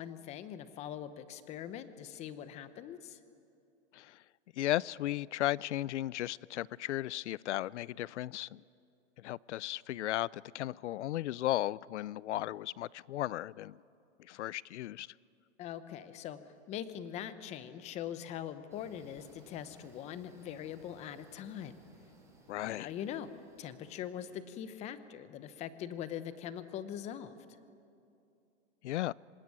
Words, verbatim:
one thing in a follow-up experiment to see what happens? Yes, we tried changing just the temperature to see if that would make a difference. and It helped us figure out that the chemical only dissolved when the water was much warmer than we first used. Okay, so making that change shows how important it is to test one variable at a time. Now Right. you know, temperature was the key factor that affected whether the chemical dissolved. Yeah.